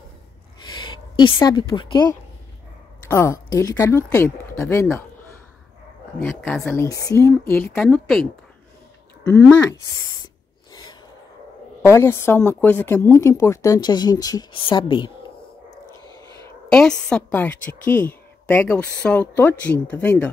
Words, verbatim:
E sabe por quê? Ó, ele tá no templo, tá vendo, ó? A minha casa lá em cima, ele tá no templo. Mas, olha só uma coisa que é muito importante a gente saber. Essa parte aqui pega o sol todinho, tá vendo, ó?